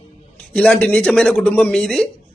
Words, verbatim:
ఇలాంటి నీచమైన కుటుంబం మీది.